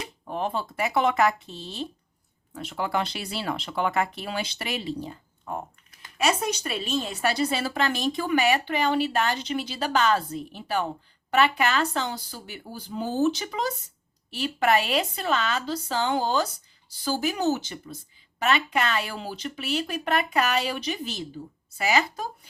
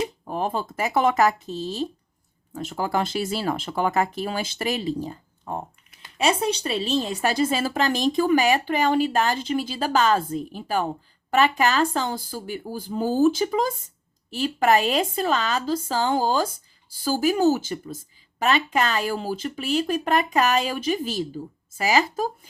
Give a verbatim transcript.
Ó, vou até colocar aqui. Não, deixa eu colocar um xizinho, não. Deixa eu colocar aqui uma estrelinha, ó. Essa estrelinha está dizendo para mim que o metro é a unidade de medida base. Então, para cá são os, sub, os múltiplos e para esse lado são os submúltiplos. Para cá eu multiplico e para cá eu divido, certo?